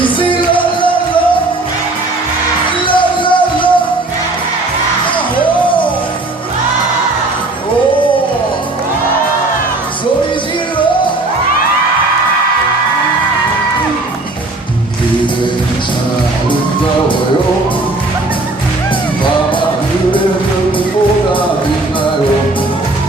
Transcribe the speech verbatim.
아름다워요. 밤하늘에 별보다 빛나요.